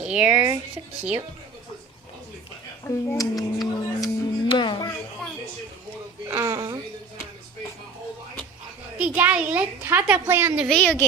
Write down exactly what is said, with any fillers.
Ear, so cute. Mm-hmm. Uh. Hey, Daddy, let Tata play on the video game.